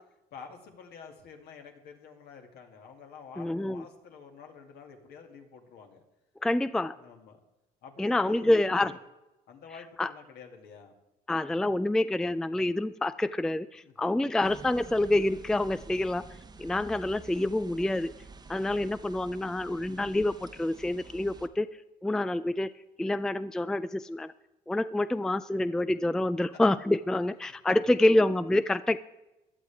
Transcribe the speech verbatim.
இப்ப அரசு பள்ளி ஆசிரியர்னா எனக்கு தெரிஞ்சவங்கலாம் இருக்காங்க. அவங்கலாம் வாரம் ம். மாசத்துல ஒரு நாள், ரெண்டு நாள் எப்படியாவது லீவ் போட்டுருவாங்க. கண்டிப்பா. ஆமா. அப்படி ஏன்னா அவங்களுக்கு இருக்கும்போது அர் அந்த அ வாய்ப்புகள்லாம் கிடையாது இல்லையா? அதெல்லாம் ஒண்ணுமே கிடையாது. நாங்கலாம் எதிரும் பார்க்க கூடாது. அவங்களுக்கு அரசாங்க சலுகை இருக்கு. அவங்க செய்யலாம். நாங்க அதெல்லாம் செய்யவும் முடியாது. அதனால என்ன பண்ணுவாங்கன்னா, ஒரு ரெண்டு நாள் லீவ போட்டுறது. சேர்ந்துட்டு லீவ போட்டு மூணாவது நாள் போயிட்டு, "இல்ல மேடம் ஜுரம் அடிச்சுருச்சு மேடம்." "உனக்கு மட்டும் மாசத்துக்கு ரெண்டு வாட்டி ஜுரம் வந்துருமா?" அப்படின்னுவாங்க. அடுத்த கேள்வி அவங்க அப்படியே கரெக்ட்டா